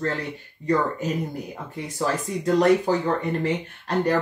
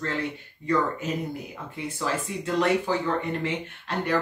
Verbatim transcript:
really your enemy. Okay, so I see delay for your enemy, and they're